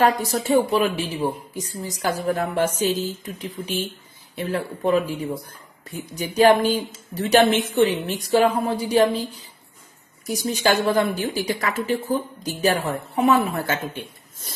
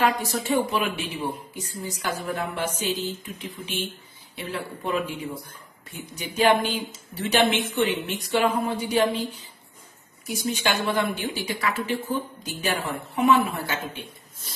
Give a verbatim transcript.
তাৰ পিছতহে ওপৰত দি দিব কিসমিস কাজু বাদাম বা চেৰি টুটি ফুটি এবিলাক ওপৰত দি দিব যেতিয়া আমি দুইটা মিক্স কৰিম মিক্স কৰাৰ সময়ত যদি আমি কিসমিস কাজু বাদাম দিও তেতিয়া কাটোতে খুব দিগদাৰ হয় সমান নহয় কাটোতে